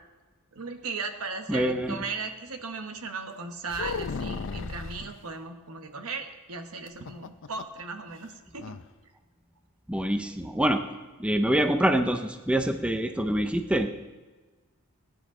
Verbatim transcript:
una actividad para hacer, eh, comer. Aquí se come mucho el mango con sal, así, entre amigos podemos como que coger y hacer eso como postre más o menos. Ah. Buenísimo. Bueno, eh, me voy a comprar entonces. Voy a hacerte esto que me dijiste.